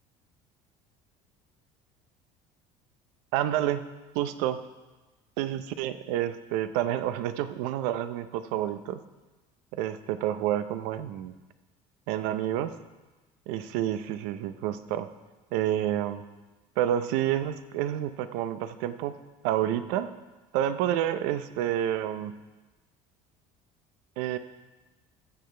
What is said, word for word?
Ándale, justo. Sí, sí, sí. Este, también, de hecho, uno de mis juegos favoritos. Este, para jugar como en, en amigos. Y sí, sí, sí, sí, justo. Eh, pero sí, ese es, ese es mi pa- como mi pasatiempo ahorita. También podría, este, um,